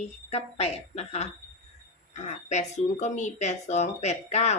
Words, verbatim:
กับแปดนะคะอ่าแปดศูนย์ก็มีแปดสองแปดเก้า